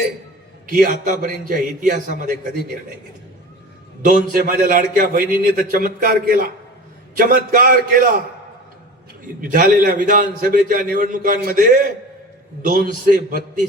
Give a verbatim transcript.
की आतापर्यंतच्या इतिहासामध्ये कधी निर्णय घेतला. दोनशे माझ्या लाडक्या बहिणींनी तर चमत्कार केला चमत्कार केला झालेल्या विधानसभेच्या निवडणुकांमध्ये दोनशे बत्तीस